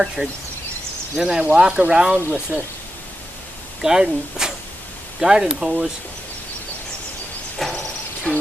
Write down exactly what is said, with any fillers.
orchard. Then I walk around with the garden garden hose